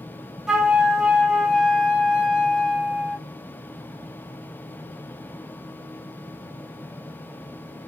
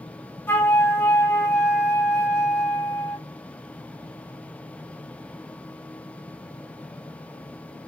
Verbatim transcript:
(no speech)